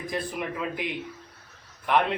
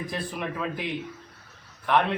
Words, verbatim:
చేస్తున్నటువంటి కార్మిక